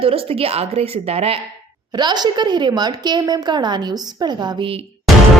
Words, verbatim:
ದುರಸ್ತಿಗೆ ಆಗ್ರಹಿಸಿದ್ದಾರೆ. Rajashekhar Hiremath, KMM Kannada news, Belagavi.